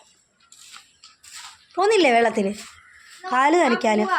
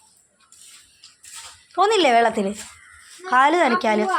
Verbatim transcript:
പോന്നില്ലേ വെള്ളത്തിൽ? കാല് നനയ്ക്കാനും